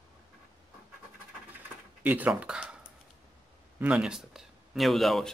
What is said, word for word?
I trąbka. No niestety, nie udało się.